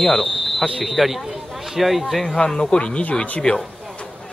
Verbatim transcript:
ヤード、ハッシュ左、試合前半残りにじゅういちびょう。